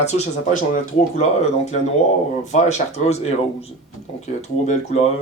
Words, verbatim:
Ça s'appelle, on a trois couleurs, donc le noir, vert, chartreuse et rose. Donc, trois belles couleurs.